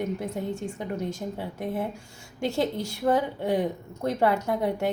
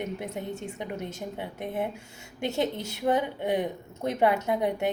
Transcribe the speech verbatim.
इन पे सही चीज़ का डोनेशन करते हैं। देखिए ईश्वर कोई प्रार्थना करता है